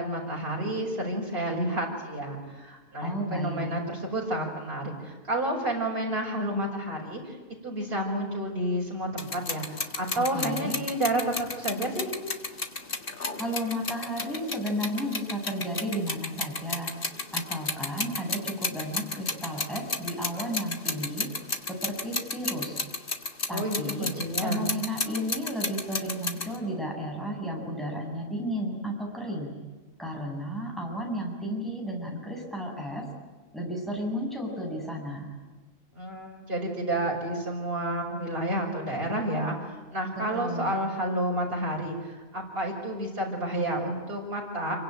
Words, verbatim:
Matahari sering saya lihat sih ya. Nah, Oh, baik. fenomena tersebut sangat menarik. Kalau fenomena halo matahari itu bisa muncul di semua tempat ya? Atau hanya Ya. di daerah tertentu saja sih? Halo matahari sebenarnya bisa terjadi di mana saja, asalkan ada cukup banyak kristal es di awan yang tinggi seperti cirrus. Oh itu Tapi, kuncinya. fenomena ini lebih sering muncul di daerah yang udaranya dingin atau kering, karena awan yang tinggi dengan kristal es lebih sering muncul tuh di sana. Hmm, jadi tidak di semua wilayah atau daerah ya. Nah, kalau Betul. soal halo matahari, apa itu bisa berbahaya untuk mata